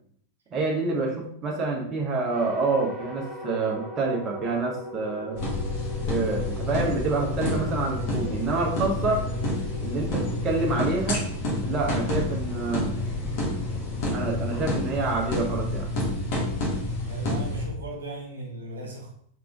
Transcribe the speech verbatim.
هي دي اللي بشوف مثلا فيها اه فيها ناس آه، مختلفة، فيها ناس آه، آه، انت فاهم بتبقى مختلفة مثلا عن الحكومي، انما الخاصة اللي انت بتتكلم عليها لا انا شايف ان انا انا شايف ان هي عادية خالص يعني. يعني انا بشوف برضه يعني ان المدارس